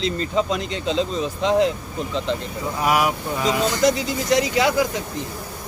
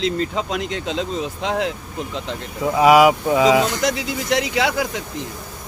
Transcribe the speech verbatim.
मीठा पानी की एक अलग व्यवस्था है कोलकाता के, तो आप तो ममता दीदी बेचारी क्या कर सकती है?